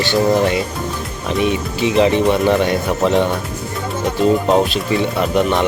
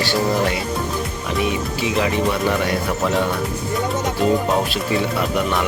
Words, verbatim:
दर्शवणार आहे आणि इतकी गाडी भरणार आहे सपाल्याला तर तुम्ही पाहू शकतील. अर्धा नाला